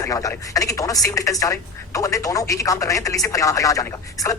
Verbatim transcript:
हरियाणा जा रहे हैं, यानी कि दोनों सेम डिस्टेंस जा रहे हैं। दो बंदे दोनों एक ही काम कर रहे हैं, दिल्ली से हरियाणा हरियाणा जाने का। इसका